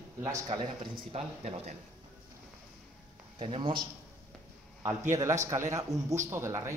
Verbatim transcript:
la escalera principal del hotel. Tenemos al pie de la escalera un busto de la reina